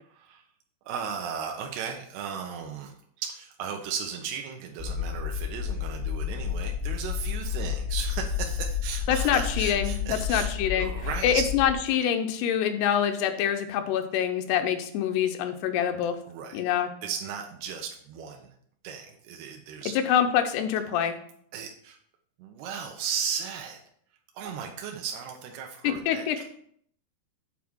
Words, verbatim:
Uh, okay. Um, I hope this isn't cheating. It doesn't matter if it is, I'm gonna do it anyway. There's a few things. That's not cheating. That's not cheating. I Right? it's not cheating to acknowledge that there's a couple of things that makes movies unforgettable, you Right. know? It's not just one thing. It, it- It's a there's complex interplay. eh, well said. Oh my goodness, I don't think I've heard that.